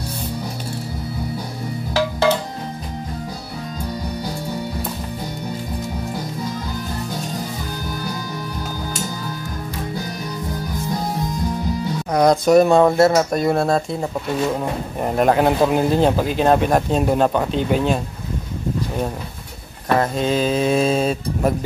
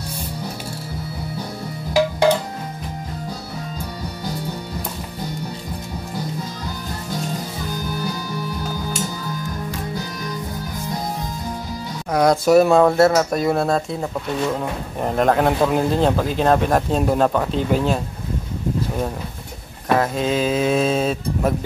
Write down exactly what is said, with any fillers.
At so yung mga welder, natuyo na natin, napatuyo, no? Yan, lalaki ng tornilyo niyan. Pag ikinapit natin yan doon, napakatibay niyan. So yan, no? Kahit mag